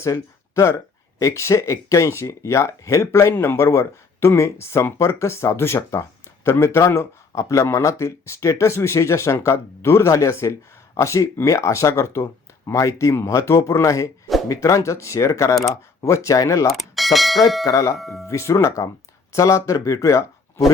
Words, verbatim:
असेल तर एकशे एक्क्याऐंशी या हेल्पलाईन नंबरवर तुम्ही संपर्क साधू शकता। तर मित्रांनो, आपल्या मनातील स्टेटसविषयीच्या शंका दूर झाली असेल अशी मी आशा करतो। माहिती महत्त्वपूर्ण आहे, मित्रांच्यात शेअर करायला व चॅनलला सबस्क्राईब करायला विसरू नका। चला तर भेटूया